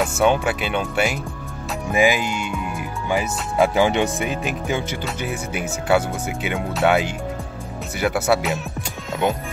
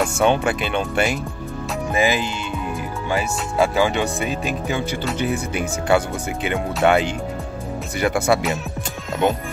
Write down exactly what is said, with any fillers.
para quem não tem, né? E, mas até onde eu sei tem que ter o título de residência. Caso você queira mudar aí, você já tá sabendo, tá bom?